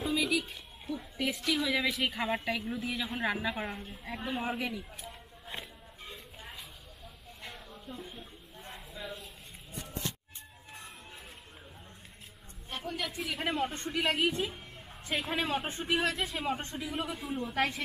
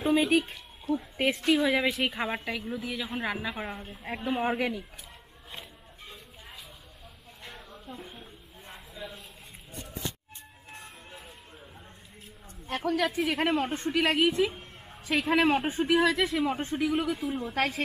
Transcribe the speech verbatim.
Automatic খুব tasty হয়ে যাবে সেই খাবারটা এগুলো দিয়ে যখন রান্না করা হবে, একদম অর্গ্যানিক। এখন যাচ্ছি যেখানে মটরশুঁটি লাগিয়েছি সেইখানে মটরশুঁটি হয়েছে, সেই মটরশুঁটিগুলোকে তুলবো, তাই